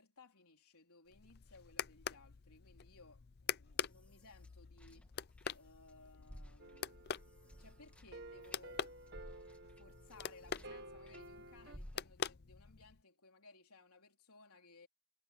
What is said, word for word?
realtà finisce dove inizia quella degli altri, quindi io non mi sento di uh, cioè perché devo forzare la presenza magari di un cane all'interno di, di un ambiente in cui magari c'è una persona che